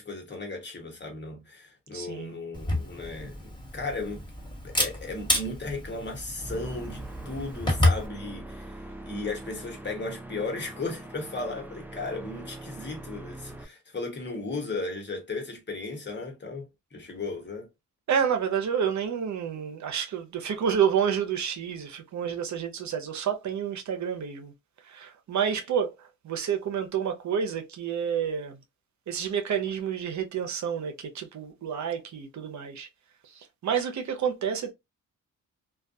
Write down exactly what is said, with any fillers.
coisa tão negativa, sabe? No, no, no, né? Cara, é, é muita reclamação de tudo, sabe? E, e as pessoas pegam as piores coisas pra falar. Eu falei, cara, é muito esquisito isso. Você falou que não usa, já teve essa experiência, né? Então, já chegou a usar? É, na verdade eu, eu nem. Acho que eu, eu fico longe do X, eu fico longe dessas redes sociais. Eu só tenho o Instagram mesmo. Mas, pô, você comentou uma coisa que é esses mecanismos de retenção, né? Que é tipo like e tudo mais. Mas o que que acontece